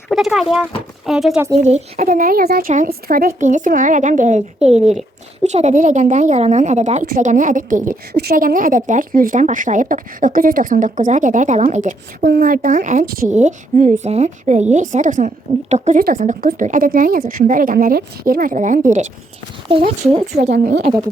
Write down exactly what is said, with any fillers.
Burada çok qayda e, göz gəzdiririk. Ədədləri yazarkən istifadə etdiyiniz simvolik rəqəm deyilir. üç ədədi rəqəmdən yaranan ədədə üç rəqəmli ədəd deyilir. üç rəqəmli ədədlər yüzdən başlayıb doqquz yüz doxsan doqquza qədər davam edir. Bunlardan ən kiçiyi yüzdən böyüyü isə doqquz yüz doxsan doqquzdur. Ədədlərin yazılışında rəqəmləri yer mərtəbələrini dirir. Elə ki, üç rəqəmli ədədidir.